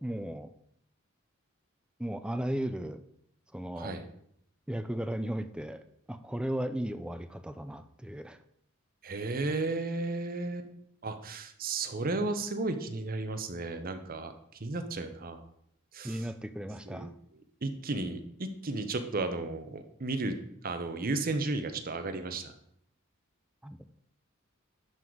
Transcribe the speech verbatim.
もう、もうあらゆる、その、はい。役柄において、あ、これはいい終わり方だなっていう。へえ。あ、それはすごい気になりますね。なんか、気になっちゃうな。気になってくれましそうた。一気に、一気にちょっとあの、見る、あの、優先順位がちょっと上がりました。